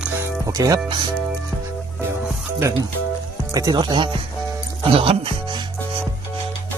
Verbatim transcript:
โอเคครับเดี๋ยวเดินไปที่รถนะฮะมันร้อน